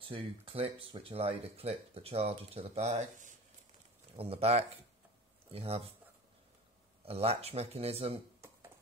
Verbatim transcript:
two clips which allow you to clip the charger to the bag. On the back you have a latch mechanism